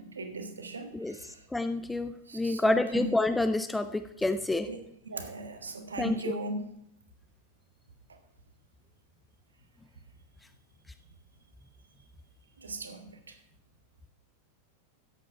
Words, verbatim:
Great discussion. Yes, thank you. We got a viewpoint on this topic, we can say. Yeah, yeah, yeah. So thank Thank you. you. Just a minute.